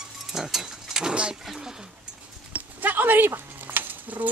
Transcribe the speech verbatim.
Dai, aspetta. Dai, oh, vieni qua.